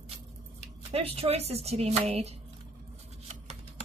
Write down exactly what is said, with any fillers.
There's choices to be made.